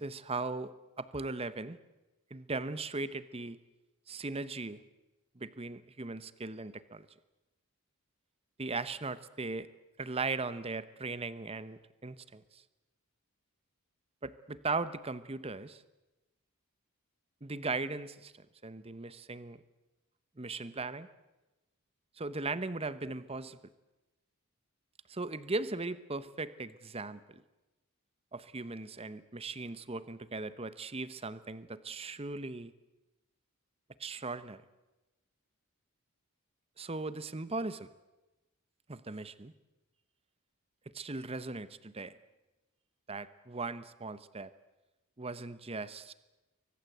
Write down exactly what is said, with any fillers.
is how Apollo eleven it demonstrated the synergy between human skill and technology. The astronauts they relied on their training and instincts, but without the computers, the guidance systems, and the missing mission planning, so the landing would have been impossible. So it gives a very perfect example of humans and machines working together to achieve something that's truly extraordinary. So the symbolism of the mission, it still resonates today. That one small step wasn't just